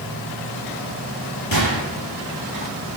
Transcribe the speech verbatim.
(no speech)